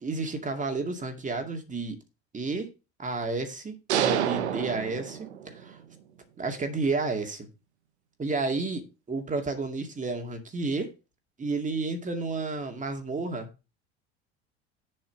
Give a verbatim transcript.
Existem cavaleiros ranqueados de E a S, ou de D a S. Acho que é de E a S. E aí, o protagonista, ele é um rank E, e ele entra numa masmorra